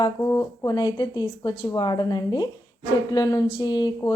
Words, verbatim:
ఆకు కొనైతే తీసుకొచ్చి వాడనండి, చెట్ల నుంచి కో